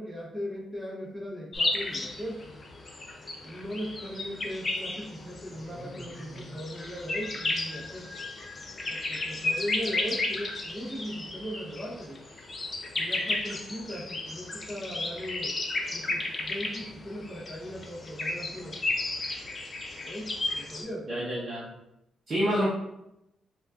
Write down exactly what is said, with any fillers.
que hace veinte años era de cuatro dimensiones. No necesariamente es más eficiente en nada que lo que se desarrolla de hoy. El desarrollo de hoy tiene muchos sistemas relevantes. Y ya está prescrita, se necesita darle veinte sistemas para que haya una transformación. ¿Eh? Ya, ya, ya. Sí, Mago.